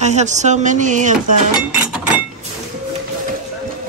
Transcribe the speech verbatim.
I have so many of them.